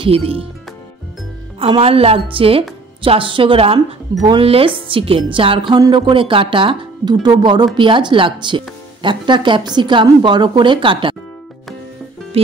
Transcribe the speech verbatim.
দেখিয়ে দিই। আমার লাগছে চারশো গ্রাম বোনলেস চিকেন, চার খণ্ড করে কাটা দুটো বড় পেঁয়াজ লাগছে, একটা ক্যাপসিকাম বড় করে কাটা,